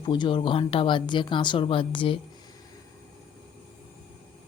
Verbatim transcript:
পুজোর ঘন্টা বাজছে, কাঁসর বাজছে।